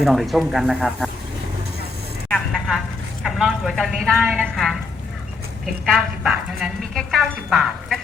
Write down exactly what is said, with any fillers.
พี่น้องได้ชมกันนะครับครับนะคะสำรองตั๋วตอนนี้ได้นะคะเพียงเก้าสิบบาทเท่านั้นมีแค่เก้าสิบบาท